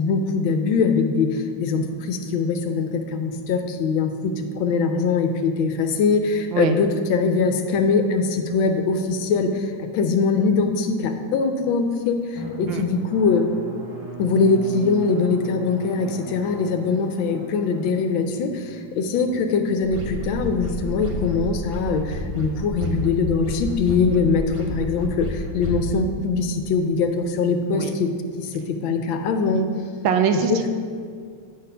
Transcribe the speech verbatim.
beaucoup d'abus avec des, des entreprises qui ouvraient sur vingt-quatre à quarante-huit heures, qui ensuite prenaient l'argent et puis étaient effacées, oui. euh, d'autres qui arrivaient à scammer un site web officiel à quasiment l'identique, à un point près, et qui du coup euh, volaient les clients, les données de carte bancaire, et cetera, les abonnements, enfin il y a eu plein de dérives là-dessus. Et c'est que quelques années plus tard, où justement ils commencent à euh, du coup réguler le dropshipping, mettre par exemple les mentions de publicité obligatoires sur les posts, qui n'était pas le cas avant. Par nécessité.